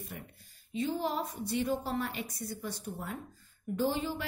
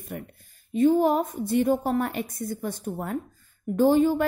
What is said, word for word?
different. U of zero comma x is equals to one. Dou u by